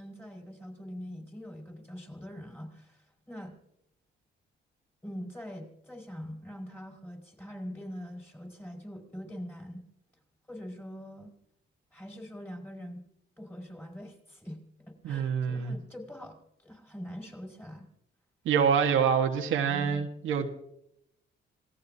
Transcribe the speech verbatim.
在一个小组里面已经有一个比较熟的人了，那嗯，再再想让他和其他人变得熟起来就有点难，或者说还是说两个人不合适玩在一起，嗯，就很就不好，很难熟起来。有啊有啊，我之前有